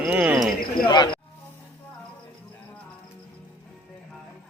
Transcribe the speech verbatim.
อืม